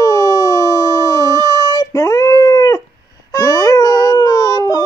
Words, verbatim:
(no speech)